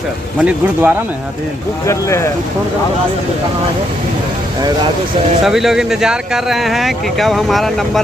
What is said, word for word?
Money gurdwara में है book कर ले है। सभी लोग इंतजार कर रहे हैं कि कब हमारा नंबर